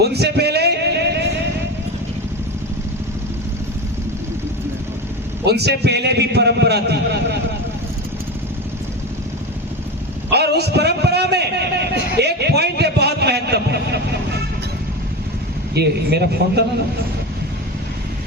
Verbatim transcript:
उनसे पहले उनसे पहले भी परंपरा थी और उस परंपरा में एक पॉइंट है बहुत महत्वपूर्ण। ये मेरा फोन था ना।